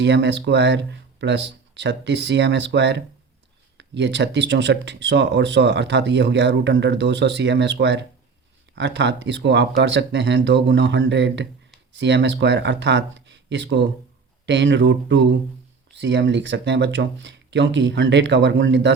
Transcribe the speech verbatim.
C M square plus छत्तीस C M square, ये छत्तीस चौंसठ सौ और सौ अर्थात ये हो गया रूट अंडर दो सौ सी एम स्क्वायर, अर्थात इसको आप कर सकते हैं दो गुना हंड्रेड सी एम स्क्वायर, अर्थात इसको ten root two C M लिख सकते हैं बच्चों, क्योंकि हंड्रेड का वर्गमूल दस